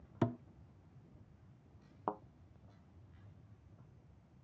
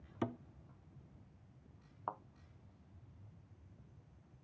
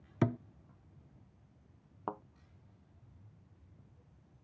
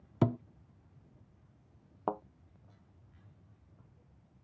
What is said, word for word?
(no speech)